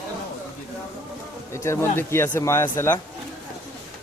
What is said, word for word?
এটার মধ্যে কি আছে মায়া সেলা?